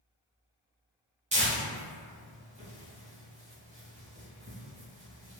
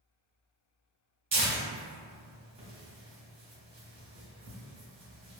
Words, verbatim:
(no speech)